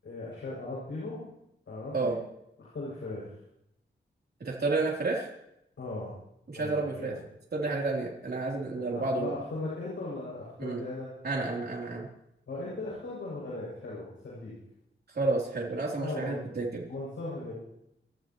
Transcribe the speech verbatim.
إيه، عشان اربيهم اربي اه. اختار الفراخ. بتختار لنا فراخ؟ اه. مش عايز اربي فراخ، اختار لي حاجه تانيه، انا عايز لا الاربعه لا، دول. اختار لك انت ولا اختار لي امم انا؟ انا انا انا انا اه انت اللي اختار بقى، الغلات حلوه تسليك. خلاص حلو، انا اصلا مش في حاجات اه بتاكل. منظرها جميل.